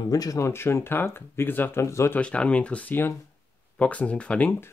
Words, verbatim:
Ich wünsche euch noch einen schönen Tag. Wie gesagt, sollte euch der Anime interessieren, Boxen sind verlinkt.